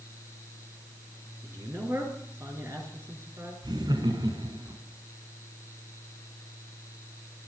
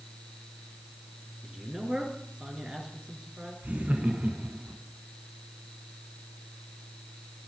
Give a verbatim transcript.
Did you know her? Anya asked with some surprise.